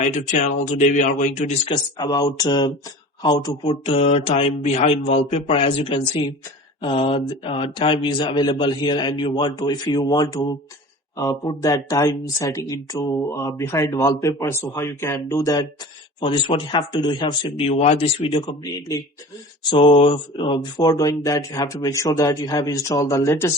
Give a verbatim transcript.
YouTube channel. Today we are going to discuss about uh, how to put uh, time behind wallpaper. As you can see, uh, uh, time is available here, and you want to, if you want to uh, put that time setting into uh, behind wallpaper, so how you can do that? For this, what you have to do, you have simply watch this video completely. So uh, before doing that, you have to make sure that you have installed the latest